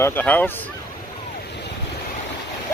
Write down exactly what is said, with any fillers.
At the house.